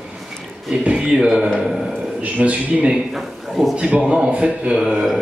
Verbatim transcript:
Et puis, euh, je me suis dit, mais au petit Bornand, en fait, euh,